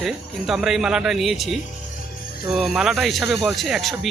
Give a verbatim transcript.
কিন্তু আমরা এই মালাটা নিয়েছি, তো মালাটা হিসাবে বলছে একশো বিশ